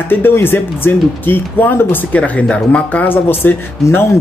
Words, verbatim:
Até dei um exemplo dizendo que quando você quer arrendar uma casa, você não